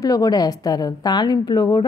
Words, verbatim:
తాలింపులో కూడా వేస్తారు. తాలింపులో కూడా